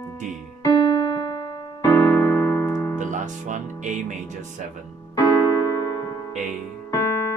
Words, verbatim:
D. The last one, A major seven, A,